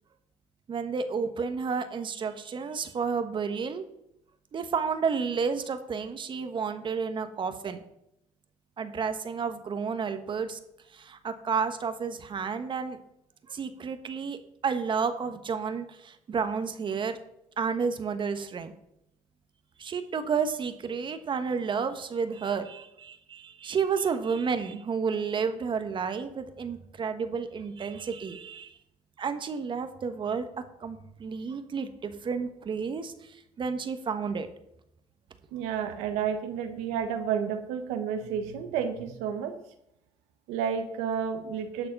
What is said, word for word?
When they opened her instructions for her burial, they found a list of things she wanted in a coffin: a dressing of grown Albert's, a cast of his hand, and secretly a lock of John Brown's hair and his mother's ring. She took her secrets and her loves with her. She was a woman who lived her life with incredible intensity, and she left the world a completely different place than she found it. Yeah, and I think that we had a wonderful conversation. Thank you so much. Like, uh, little